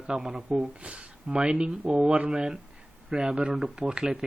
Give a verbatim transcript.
మనకు mining over man యాభై రెండు పోస్టులు అయితే